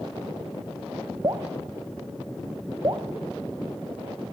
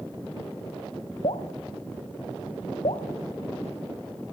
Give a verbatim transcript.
(no speech)